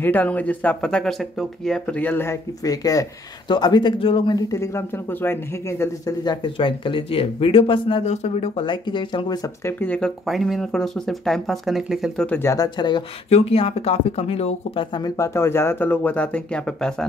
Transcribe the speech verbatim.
नहीं डालूंगा, जिससे आप पता कर सकते हो कि ये ऐप रियल है कि फेक है। तो अभी तक जो लोग मेरे टेलीग्राम चैनल को ज्वाइन नहीं किए जल्दी से जल्दी जाकर ज्वाइन कर लीजिए। वीडियो पसंद आए दोस्तों वीडियो को लाइक कीजिएगा, चैनल को भी सब्सक्राइब कीजिएगा। कॉइन विनर को दोस्तों सिर्फ टाइम पास करने के लिए खेलते हो तो ज़्यादा अच्छा रहेगा, क्योंकि यहाँ पे काफ़ी कम ही लोगों को पैसा मिल पाता है और ज़्यादातर लोग बताते हैं कि यहाँ पे पैसा